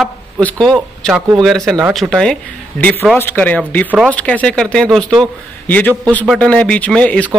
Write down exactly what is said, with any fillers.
आप उसको चाकू वगैरह से ना छुटाएं, डिफ्रॉस्ट करें। अब डिफ्रॉस्ट कैसे करते हैं दोस्तों, ये जो पुश बटन है बीच में, इसको